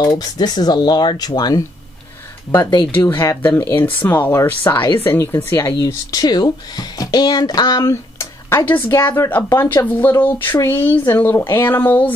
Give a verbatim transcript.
globes. This is a large one, but they do have them in smaller size, and you can see I used two. And um, I just gathered a bunch of little trees and little animals